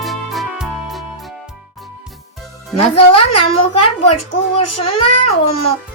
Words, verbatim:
На зеленому горбочку вишневому